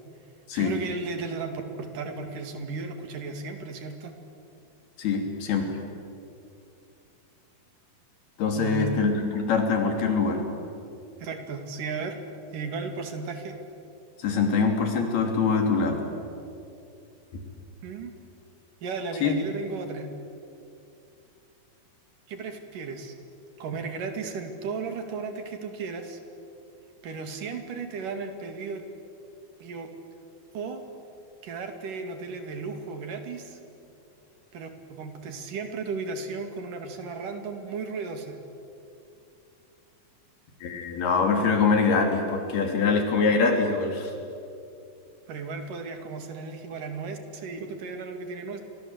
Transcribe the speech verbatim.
Yo creo que Sí, el de teletransportar, porque el zumbido lo escucharía siempre, ¿cierto? sí, siempre. Entonces, teletransportarte a cualquier lugar. Exacto, sí, a ver, eh, ¿cuál es el porcentaje? sesenta y uno por ciento estuvo de tu lado. ¿Mm? Ya, la mía, aquí te ¿Sí? tengo otra. ¿Qué prefieres? ¿Comer gratis en todos los restaurantes que tú quieras, pero siempre te dan el pedido equivocado? ¿O quedarte en hoteles de lujo gratis, pero compartes siempre tu habitación con una persona random muy ruidosa? Eh, no, prefiero comer gratis, porque al final es comida gratis, igual. Pero igual podrías como ser alérgico a las nueces y justo te dan algo que tiene nueces.